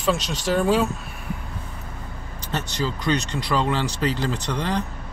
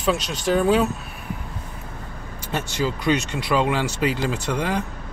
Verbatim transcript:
Function steering wheel, that's your cruise control and speed limiter there.